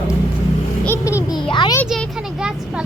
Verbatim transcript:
এক মিনিট, আরে যে এখানে গাছপালা